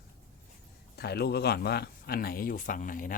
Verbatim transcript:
ถ่ายรูปไว้ก่อนว่าอันไหนอยู่ฝั่งไหนนะ